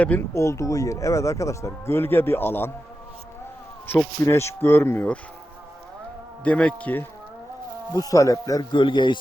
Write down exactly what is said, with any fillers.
Bin olduğu yer. Evet arkadaşlar, gölge bir alan. Çok güneş görmüyor. Demek ki bu salepler gölgeyi